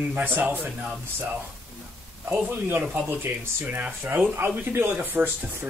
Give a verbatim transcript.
myself and Nub, so hopefully we can go to public games soon after. I would, I, we can do like a first to three.